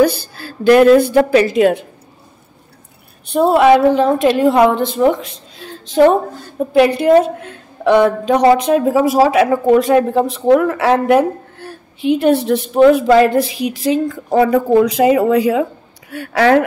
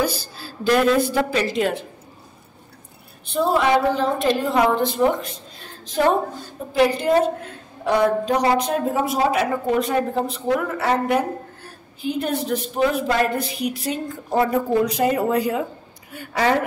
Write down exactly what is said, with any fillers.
there is the Peltier. So I will now tell you how this works. So the Peltier, uh, the hot side becomes hot and the cold side becomes cold, and then heat is dispersed by this heat sink on the cold side over here, and